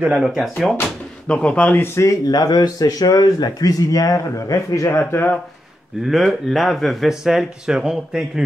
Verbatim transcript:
de la location. Donc, on parle ici laveuse, sécheuse, la cuisinière, le réfrigérateur, le lave-vaisselle qui seront inclus.